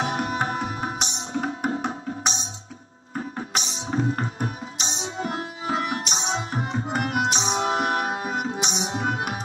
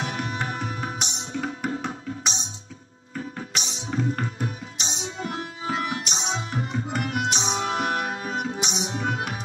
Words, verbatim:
(no speech)